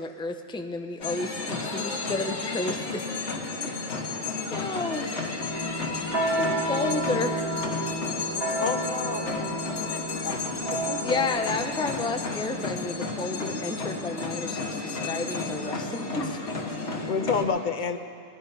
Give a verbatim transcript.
the Earth Kingdom, and he always thinks he's better person. Oh, Boulder. Yeah, the Avatar: The Last Airbender, the Boulder entered by minus describing her wrestling. We're talking about the end.